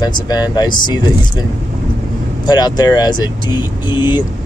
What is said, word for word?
defensive end. I see that he's been put out there as a D E